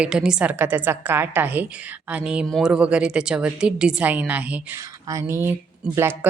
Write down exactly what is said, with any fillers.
पैठणीसारखा त्याचा काठ आहे आणि मोर वगैरे त्याच्यावरती डिझाईन आहे आणि ब्लॅक